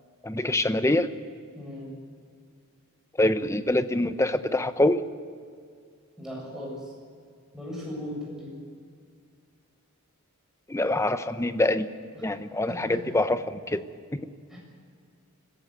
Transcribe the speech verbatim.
أمريكا الشمالية. مم. طيب البلد دي المنتخب بتاعها قوي؟ لا خالص، ملوش وجود تقريبا. يبقى بعرفها منين بقى دي؟ يعني ما هو أنا الحاجات دي بعرفها من كده.